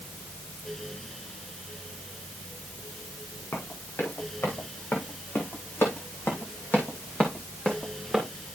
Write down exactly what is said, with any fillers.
(no speech)